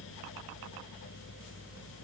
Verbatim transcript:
(no speech)